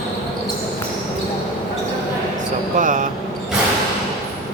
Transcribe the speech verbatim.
Isa pa.